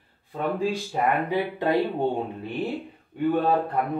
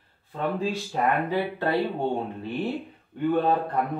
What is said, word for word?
From the standard tribe only, you are converting